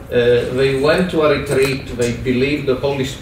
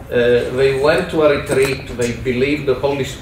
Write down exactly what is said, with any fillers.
Uh, they went to a retreat, they believed the Holy Spirit.